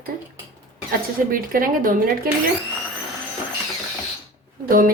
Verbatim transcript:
अच्छे से बीट करेंगे दो मिनट के लिए। दो मिनट